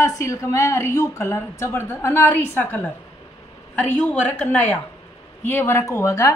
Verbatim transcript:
silk में रियू colour जबरदस्त अनारी सा कलर, रियू वर्क नया, ये वर्क होगा